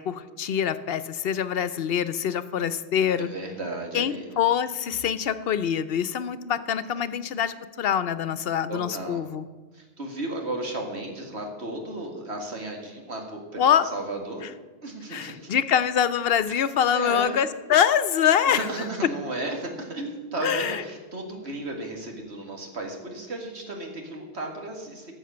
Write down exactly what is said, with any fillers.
curtir a festa, seja brasileiro, seja É forasteiro, quem verdade. for se sente acolhido. Isso é muito bacana, que é uma identidade cultural, né, da nossa do nosso Total. povo. Tu viu agora o Shawn Mendes lá todo assanhadinho lá por pe por Ó, Salvador? de camisa do Brasil falando: "Ô, É. gostoso, é?" Não é? Tá vendo? Todo gringo é bem recebido no nosso país, por isso que a gente também tem que lutar pra se se